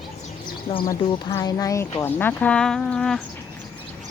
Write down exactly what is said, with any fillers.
เรามาดูภายในก่อนนะคะ